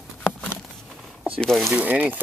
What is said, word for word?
See if I can do anything.